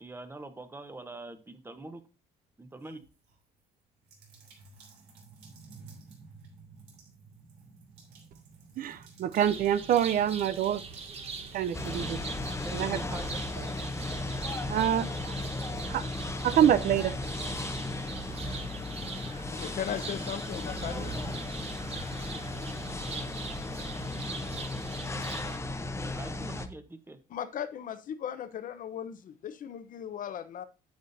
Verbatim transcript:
Iya, na lo poka wala pintal muluk, pintal melik. Man kan inte jämföra med då kan det bli det här part. Ah, I'll come back later. Can I say something? Makapi masiba ana karana wonsu da shunu giri wala na